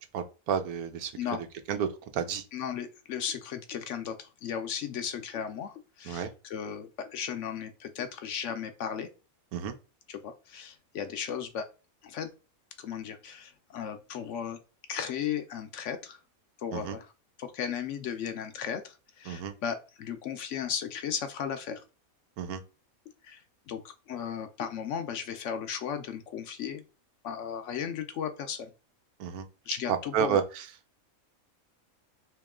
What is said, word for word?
Tu parles pas de des secrets Non, de quelqu'un d'autre qu'on t'a dit? non, les le secret de quelqu'un d'autre. Il y a aussi des secrets à moi Ouais. que, bah, je n'en ai peut-être jamais parlé, Mmh mh. tu vois? Il y a des choses, bah, en fait, comment dire? Heu, pour, heu, créer un traître, pour, Mmh heu, mh. pour qu'un ami devienne un traître, Mmh mh. bah, lui confier un secret, ça fera l'affaire. Mmh mh. Donc, heu, par moment, bah, je vais faire le choix de ne confier, heu, rien du tout à personne. Mmh mh. Je garde Par tout peur, pour heu moi.